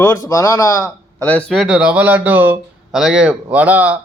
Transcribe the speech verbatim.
fruits banana, అలాగే sweet రవ్వ లడ్డు, అలాగే వడ,